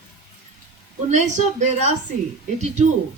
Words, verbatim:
उन्नीस सौ बेरासी, eighty-two